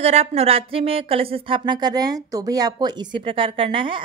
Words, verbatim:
अगर आप नवरात्रि में कलश स्थापना कर रहे हैं तो भी आपको इसी प्रकार करना है।